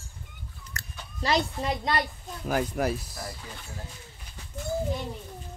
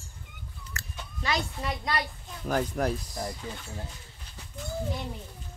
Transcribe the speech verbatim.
Nice, nice, nice. Nice, nice.